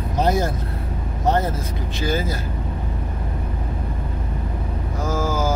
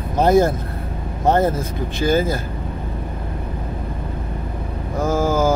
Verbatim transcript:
Majan, Majan isključenje.